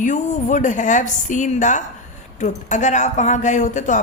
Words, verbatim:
You would have seen the truth. अगर आप वहाँ गए होते तो आप